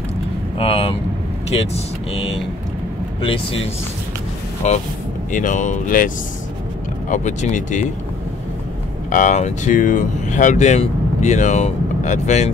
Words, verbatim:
um, get in places of, you know, less opportunity, uh, to help them, you know, advance